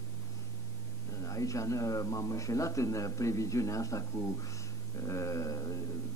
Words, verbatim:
Aici m-am înșelat în previziunea asta cu